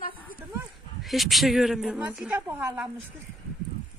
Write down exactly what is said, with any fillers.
Hiçbir şey göremiyorum. Maske de buharlanmıştı.